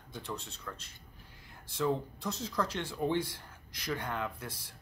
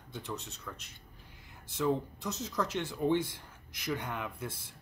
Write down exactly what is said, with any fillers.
the Toasters crutch. So Toasters crutches always should have this